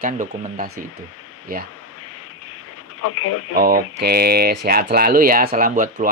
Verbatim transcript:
kan dokumentasi itu ya. Oke, oke. Oke, sehat selalu ya. Salam buat keluarga.